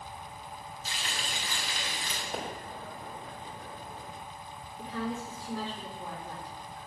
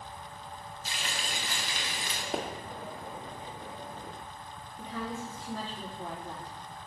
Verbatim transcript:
The time is too much for the four of left.